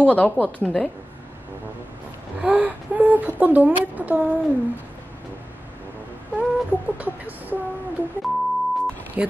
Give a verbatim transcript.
뭐가 나올 것 같은데? 헉, 어머 벚꽃 너무 예쁘다. 아 벚꽃 다 폈어. 너무 얘도